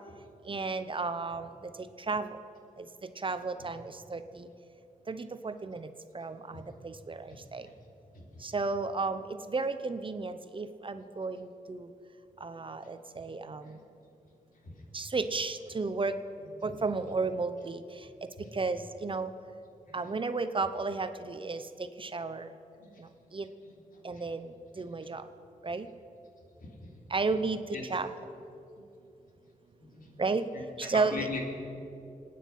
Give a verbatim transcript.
and um, let's say travel. It's the travel time is thirty, thirty to forty minutes from uh, the place where I stay. So um, it's very convenient if I'm going to, uh, let's say, um, switch to work work from home or remotely. It's because you know um, when I wake up, all I have to do is take a shower, you know, eat, and then do my job. Right? I don't need to travel. Right? So